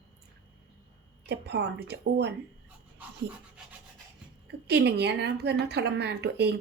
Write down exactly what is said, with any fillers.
จะผอมหรือจะอ้วนก็กินอย่างเงี้ยนะเพื่อนต้องทรมานตัวเอง